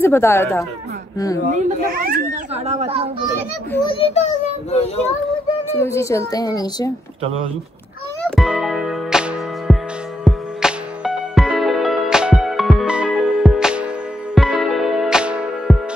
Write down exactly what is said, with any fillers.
से बता रहा था। नहीं मतलब जिंदा काढ़ा हुआ था। चलो जी चलते हैं नीचे। चलो राजू।